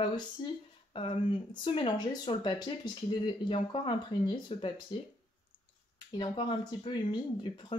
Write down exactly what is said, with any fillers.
va aussi euh, se mélanger sur le papier puisqu'il est, il est encore imprégné, ce papier. Il est encore un petit peu humide du premier